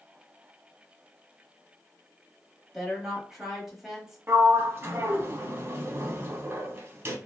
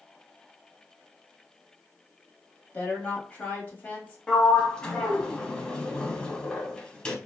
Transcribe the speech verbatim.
Better not try to fence.